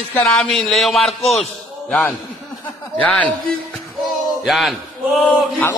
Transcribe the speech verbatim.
ka namin, Leo Marcos. Yan. Yan. Yan. Ako